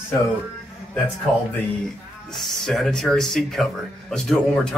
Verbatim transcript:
So that's called the sanitary seat cover. Let's do it one more time.